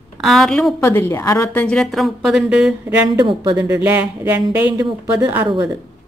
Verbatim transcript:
ആറിൽ മുപ്പതില്ല, അറുപത്തഞ്ചിൽ എത്ര മുപ്പതുണ്ട്? രണ്ട് മുപ്പതുണ്ട് അല്ലേ? രണ്ട് ഇൻറ്റു മുപ്പത് അറുപത്.